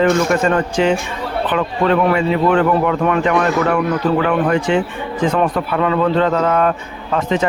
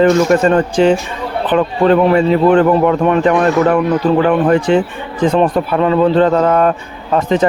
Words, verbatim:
Location হচ্ছে খড়গপুর এবং মেদিনীপুর এবং বর্ধমানতে আমাদের গোডাউন নতুন গোডাউন হয়েছে। যে সমস্ত ফার্মার বন্ধুরা তারা আসতে চায়